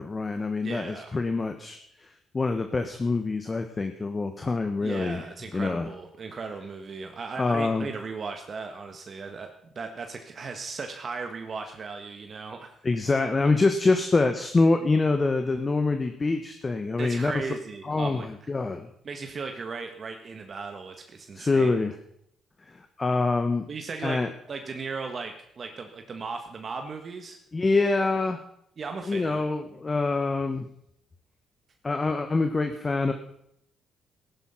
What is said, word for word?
Ryan. I mean, yeah. that is pretty much one of the best movies I think of all time. Really, yeah, it's incredible, you know? incredible movie. I, I, um, I need to rewatch that. Honestly, I, that that that's a, has such high rewatch value. You know, exactly. I mean, just just that snort. You know, the the Normandy Beach thing. I mean, it's that crazy. was a, oh, oh my god, makes you feel like you're right right in the battle. It's it's insane. Really. Um, but you said like and, like De Niro, like like the like the mob the mob movies. Yeah. Yeah, I'm a fan. You know, um, I, I'm a great fan of